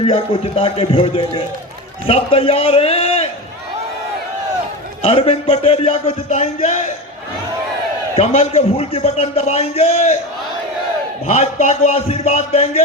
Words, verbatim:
को जिता के भेजेंगे। सब तैयार हैं? अरविंद पटेरिया को जिताएंगे, कमल के फूल की बटन दबाएंगे, भाजपा को आशीर्वाद देंगे।